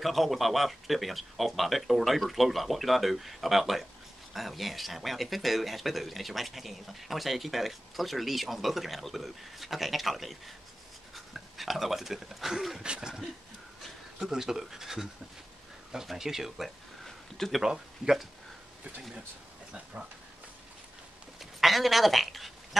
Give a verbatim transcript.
come home with my wife's step-ins off my next-door neighbor's clothesline. What should I do about that? Oh, yes. Uh, well, if Boo-Boo has boo-boos and it's your wife's pet, I would say keep a closer leash on both of your animals, Boo-Boo. Okay, next caller, please. I don't know what to do. Boo-Boo's Boo-Boo. Oh, my shoo-shoo. Where? Just improv. You got fifteen minutes. That's not improv. And another fact.